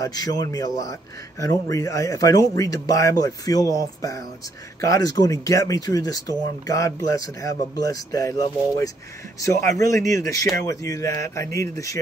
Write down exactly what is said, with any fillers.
God's showing me a lot. I don't read. I, if I don't read the Bible, I feel off balance. God is going to get me through the storm. God bless and have a blessed day. Love always. So I really needed to share with you that. I needed to share.